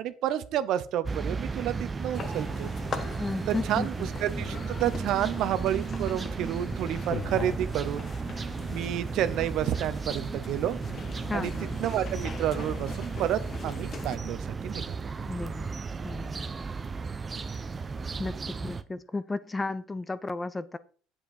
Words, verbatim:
आणि परत त्या बस स्टॉपवर ये, मी तुला तिथनं उचलतो. हं, तर हं, छान हं. दुसऱ्या दिवशी सुद्धा छान महाबळेश्वरम फिरून, थोडीफार खरेदी करून, मी चेन्नई बस स्टँडपर्यंत गेलो आणि हां. तिथनं माझ्या मित्राबरोबर बसून परत आम्ही बंगलोरसाठी निघालो. निघाले. हं. नक्कीच, नक्कीच. खूपच छान तुमचा प्रवास होता.